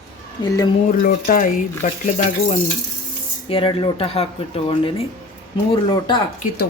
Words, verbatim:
ಇಲ್ಲಿ ಮೂರು ಲೋಟ ಈ ಬಟ್ಲದಾಗೂ ಒಂದು ಎರಡು ಲೋಟ ಹಾಕಿಬಿಟ್ಟು ತೊಗೊಂಡಿನಿ. ಮೂರು ಲೋಟ ಅಕ್ಕಿ ತೊಗೊಂಡು